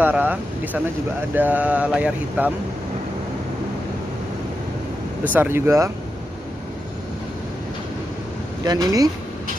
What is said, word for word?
Di sana juga ada layar hitam besar juga. Dan ini